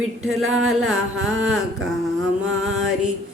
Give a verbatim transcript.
विठ्ठलाला हाका मारी